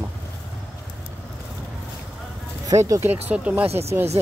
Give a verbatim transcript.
Feito, eu queria que o senhor tomasse assim um exemplo.